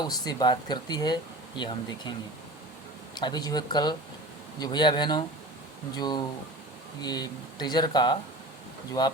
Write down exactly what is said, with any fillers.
उससे बात करती है ये हम देखेंगे। अभी जो है कल जो भैया बहनों जो ये ट्रेजर का जो आप